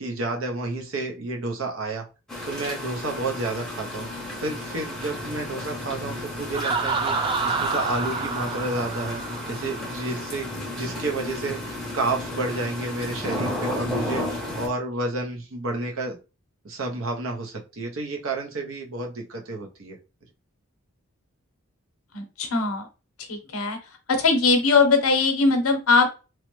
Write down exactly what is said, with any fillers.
इजाद है, वहीं से ये डोसा आया। तो मैं डोसा बहुत ज़्यादा खाता हूँ। फिर फिर जब मैं डोसा खाता हूँ तो मुझे लगता है कि इसमें तो आलू की मात्रा ज़्यादा है, जैसे जिससे जिसकी वजह से कार्ब्स बढ़ जाएँगे मेरे शरीर में और मुझे और वज़न बढ़ने का संभावना हो सकती है। तो ये कारण से भी बहुत दिक्कतें होती है। अच्छा, ठीक है। अच्छा ये भी और बताइए कि मतलब आप